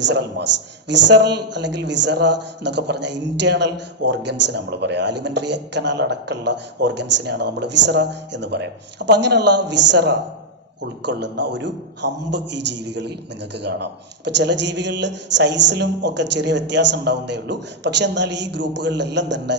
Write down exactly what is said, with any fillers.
Visceral mass. Visceral അല്ലെങ്കിൽ viscera എന്നൊക്കെ പറഞ്ഞാൽ ഇൻറ്റേർണൽ ഓർഗൻസിന് നമ്മൾ പറയാം. ആലിമെൻ്ററി കനാൽ അടക്കമുള്ള ഓർഗൻസിനെയാണ് നമ്മൾ വിസറ എന്ന് പറയാം. അപ്പം അങ്ങനെയുള്ള വിസറ ഉൾക്കൊള്ളുന്ന ഒരു ഹമ്പ് ഈ ജീവികളിൽ നിങ്ങൾക്ക് കാണാം. അപ്പോൾ ചില ജീവികളിൽ സൈസിലും ഒക്കെ ചെറിയ വ്യത്യാസം ഉണ്ടാവുന്നേ ഉള്ളൂ. പക്ഷെ എന്നാൽ ഈ ഗ്രൂപ്പുകളിലെല്ലാം തന്നെ